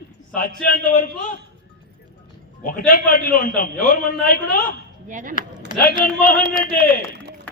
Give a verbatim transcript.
సచ్చేంత వరకు ఒకటే పార్టీలో ఉంటాం. ఎవరు మన నాయకుడు? జగన్మోహన్ రెడ్డి.